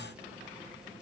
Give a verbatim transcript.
(no speech)